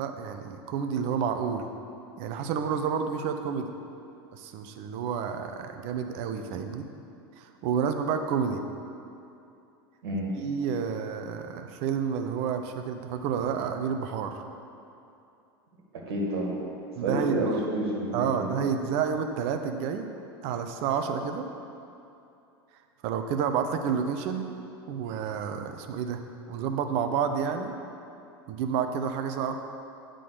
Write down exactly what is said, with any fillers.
لا يعني كوميدي اللي هو معقول. يعني حسن ومرقص ده برضه فيه شوية كوميدي، بس مش اللي هو جامد قوي، فاهمني. وبمناسبة بقى الكوميدي، مم. في آه، فيلم اللي هو مش فاكر انت فاكره ولا لا، أمير البحار. اكيد طبعا، ده صعيدي في هي... العيش اه ده والملح. هيتذاع يوم التلات الجاي على الساعة عشرة كده. فلو كده هبعت لك اللوكيشن واسمه ايه ده، ونظبط مع بعض يعني، ونجيب معاك كده حاجة ساعة